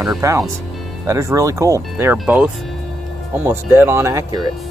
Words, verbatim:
one hundred pounds. That is really cool. They are both almost dead on accurate.